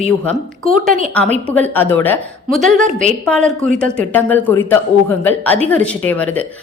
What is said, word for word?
வியூகம், கூட்டணி அமைப்புகள், அதோட முதல்வர் வேட்பாளர் குறித்த திட்டங்கள் குறித்த ஊகங்கள் அதிகரிச்சுட்டே வருது.